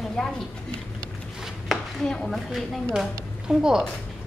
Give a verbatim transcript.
压力。今天我们可以那个通过